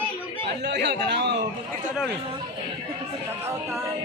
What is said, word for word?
Hello, yo, tanaw. Pagkita doon.